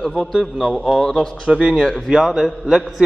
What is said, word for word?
ewotywną o rozkrzewienie wiary lekcję